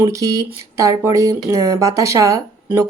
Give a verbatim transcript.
মুরগি, তারপরে বাতাসা,